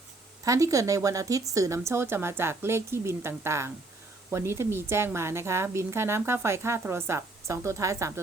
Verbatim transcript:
ท่านที่เกิดในวันอาทิตย์สื่อนำโชคจะมาจากเลขที่บินต่างๆวันนี้ถ้ามีแจ้งมานะคะบินค่าน้ำค่าไฟค่าโทรศัพท์สองตัวท้ายสามตัว